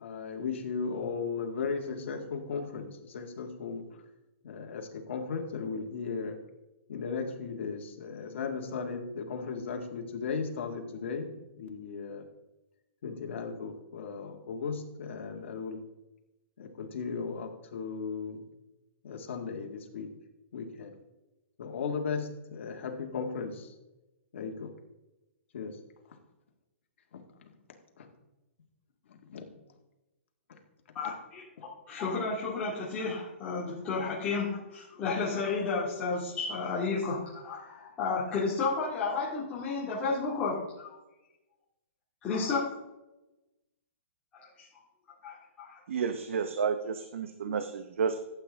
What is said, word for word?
I wish you all a very successful conference, a successful uh, S K conference that we'll hear in the next few days. Uh, as I understand it, the conference is actually today, started today, the uh, twenty-ninth of uh, August, and, and will uh, continue up to uh, Sunday this week, weekend. So all the best. Uh, happy conference, Aiko. Cheers. شكرا شكرا كثير دكتور حكيم. رحلة سعيدة أستاذ أيكو. Uh, Christopher, you are writing to me in the Facebook or Christopher? Yes, yes, I just finished the message just